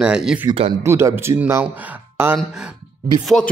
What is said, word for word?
Uh, if you can do that between now and before